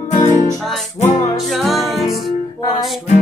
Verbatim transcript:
I just wanna scream.